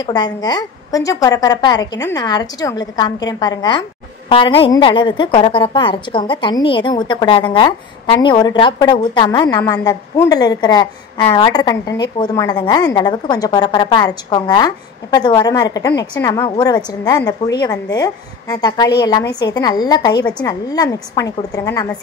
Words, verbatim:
கூடாதுங்க, கொஞ்சம் கொர கொரப்பா அரைக்கணும். நான் அரைச்சிட்டு உங்களுக்கு காமிக்கிறேன் பாருங்க. பாருங்க, இந்த அளவுக்கு கொர கொரப்பா அரைச்சிக்கோங்க. தண்ணி எதுவும் ஊற்றக்கூடாதுங்க. தண்ணி ஒரு டிராப் கூட ஊற்றாம நம்ம அந்த பூண்டில் இருக்கிற வாட்டர் கண்டென்ட்டே போதுமானதுங்க. இந்த அளவுக்கு கொஞ்சம் கொர கொரப்பா அரைச்சிக்கோங்க. இப்போ அது உரமாக இருக்கட்டும். நெக்ஸ்ட் நம்ம ஊற வச்சிருந்த அந்த புளியை வந்து தக்காளி எல்லாமே சேர்த்து நல்லா கை வச்சு நல்லா மிக்ஸ் பண்ணி கொடுத்துருங்க. நம்ம